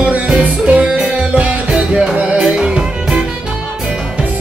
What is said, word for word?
Por el suelo, ay, ay, ay.